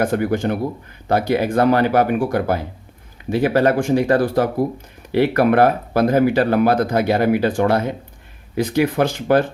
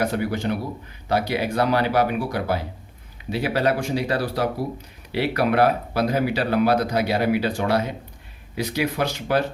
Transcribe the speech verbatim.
सभी क्वेश्चनों को, ताकि एग्जाम में आने पर आप इनको कर पाएँ। देखिए पहला क्वेश्चन देखता है दोस्तों आपको, एक कमरा पंद्रह मीटर लंबा तथा ग्यारह मीटर चौड़ा है। इसके फर्श पर